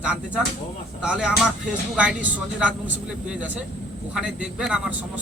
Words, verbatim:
জানতে চান তাহলে আমার ফেসবুক আইডি সঞ্জয় রাজবংশী বলে পেজ আছে, ওখানে দেখবেন আমার সমস্ত